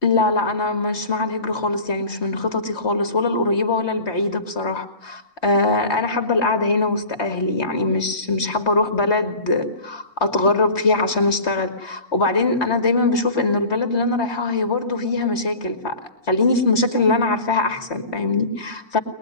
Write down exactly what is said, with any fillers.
لا لا، انا مش مع الهجرة خالص، يعني مش من خططي خالص، ولا القريبة ولا البعيدة بصراحة. آه، انا حابة القعدة هنا وسط اهلي، يعني مش مش حابة اروح بلد اتغرب فيها عشان اشتغل. وبعدين انا دايما بشوف ان البلد اللي انا رايحاها هي برضو فيها مشاكل، فخليني في المشاكل اللي انا عارفاها احسن، فاهمني؟